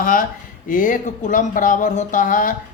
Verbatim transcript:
है एक कूलम बराबर होता है